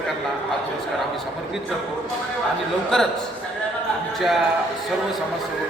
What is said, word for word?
हा पुरस्कार आम्ही समर्पित करतो आणि लवकरच आमच्या सर्व समाजसेवक